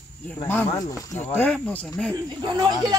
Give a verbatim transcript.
Y hermano, y usted no se mete. Yo no,